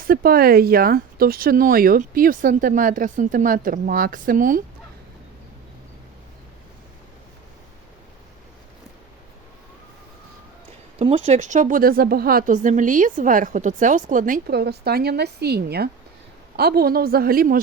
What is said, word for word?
Всипаю я товщиною пів сантиметра, сантиметр максимум. Тому що якщо буде забагато землі зверху, то це ускладнить проростання насіння. Або воно взагалі може